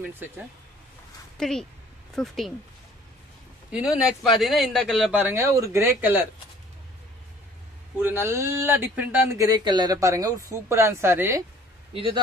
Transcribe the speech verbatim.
Minutes వచ్చా three fifteen. இன்னும் next பாத்தீங்கன்னா இந்த கலர் பாருங்க, ஒரு கிரே கலர், ஒரு நல்ல டிஃபரெண்டான கிரே கலர் பாருங்க, ஒரு சூப்பரான சாரி. இதுதான்